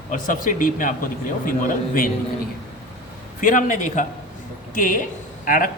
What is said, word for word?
और सबसे डीप में आपको दिख रही है वो फीमोरल वेन दिख रही है। फिर हमने देखा कि एडक्ट